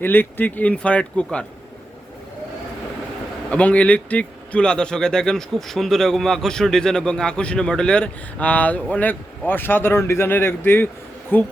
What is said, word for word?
Electric infrared cooker এবং electric চুলা। দর্শক দেখেন খুব সুন্দর এবং আকর্ষণীয় ডিজাইন এবং আকর্ষণীয় মডেলের অনেক অসাধারণ ডিজাইনের একটি খুব